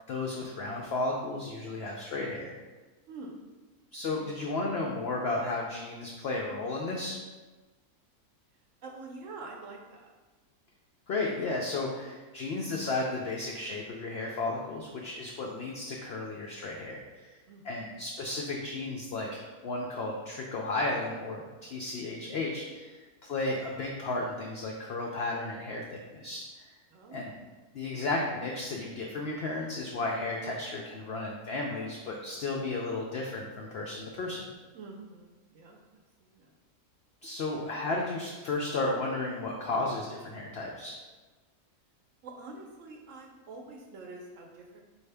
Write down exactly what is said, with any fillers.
Those with round follicles usually have straight hair. So, did you want to know more about how genes play a role in this? Great, yeah. So, genes decide the basic shape of your hair follicles, which is what leads to curly or straight hair. And specific genes like one called trichohyalin or T C H H play a big part in things like curl pattern and hair thickness. And the exact mix that you get from your parents is why hair texture can run in families but still be a little different from person to person. So, how did you s- first start wondering what causes different hair types?